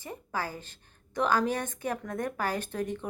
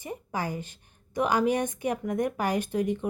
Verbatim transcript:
পায়েস। তো আমি আজকে আপনাদের পায়েস তৈরি